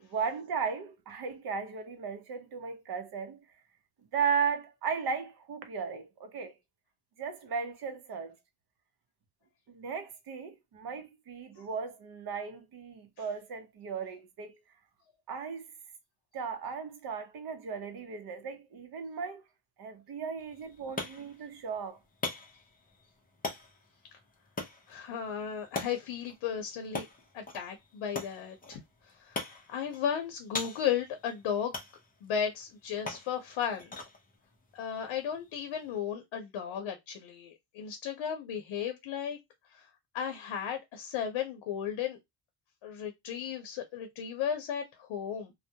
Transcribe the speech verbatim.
One time, I casually mentioned to my cousin that I like hoop earring. Okay, just mention searched. Next day, my feed was ninety percent earrings. Like I start, I am starting a jewelry business. Like even my F B I agent wants me to shop. Uh, I feel personally attacked by that. I once googled a dog beds just for fun. Uh, I don't even own a dog actually. Instagram behaved like I had seven golden retrieves retrievers at home.